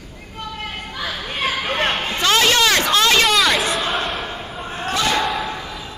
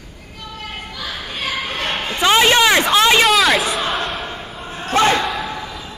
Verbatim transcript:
It's all yours, all yours!